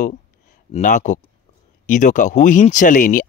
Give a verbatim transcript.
నాకు ఇదొక ఊహించలేని